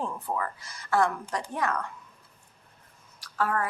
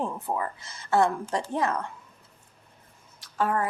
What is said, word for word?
for. Um, but yeah. All right.